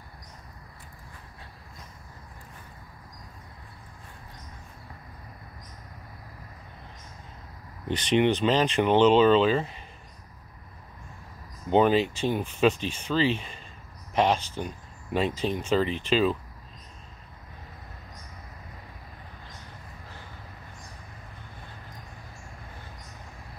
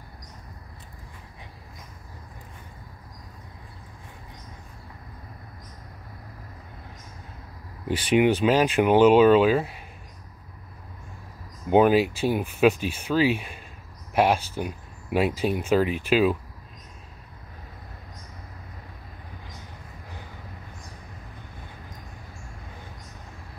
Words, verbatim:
We've seen his mansion a little earlier. Born eighteen fifty-three, passed in nineteen thirty-two.